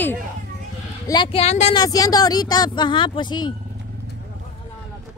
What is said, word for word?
La que andan haciendo ahorita, ajá, pues sí.